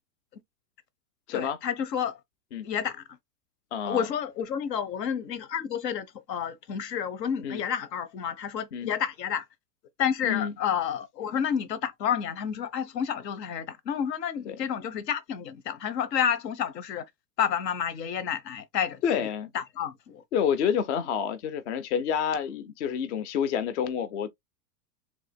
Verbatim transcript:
对，他就说也打。嗯、我说我说那个我们那个二十多岁的同呃同事，我说你们也打高尔夫吗？嗯、他说也打也打。但是、嗯、呃，我说那你都打多少年？他们说哎，从小就开始打。那我说那你这种就是家庭影响。他说对啊，从小就是爸爸妈妈、爷爷奶奶带着去打高尔夫。对，我觉得就很好，就是反正全家就是一种休闲的周末活